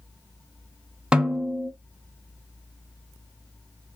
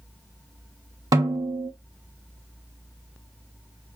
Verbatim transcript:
(no speech)